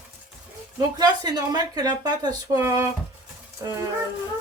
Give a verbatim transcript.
Donc là, c'est normal que la pâte elle soit... Euh,